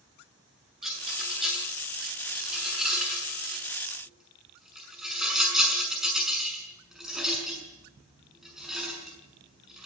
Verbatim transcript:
(no speech)